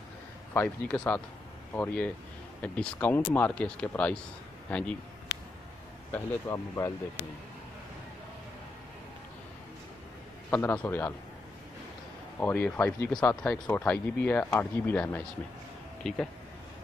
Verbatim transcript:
Five G के साथ। और ये डिस्काउंट मार के इसके प्राइस हैं जी। पहले तो आप मोबाइल देख लें, पंद्रह सौ रियाल, और ये फाइव जी के साथ है, एक सौ अट्ठाईस जी बी है, आठ जी बी रैम है इसमें, ठीक है।